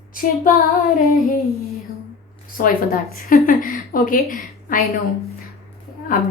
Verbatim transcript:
छिपा रहे हो. Sorry for that. Okay, I know.